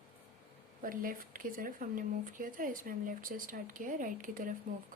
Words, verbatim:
और लेफ़्ट की तरफ हमने मूव किया था, इसमें हम लेफ़्ट से स्टार्ट किया है, राइट की तरफ मूव